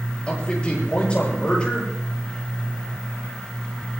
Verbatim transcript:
Up fifteen points on the merger.